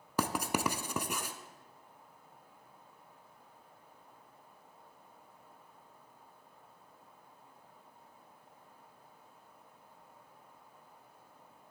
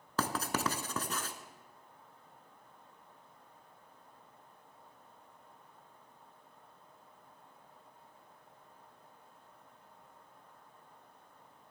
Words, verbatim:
(no speech)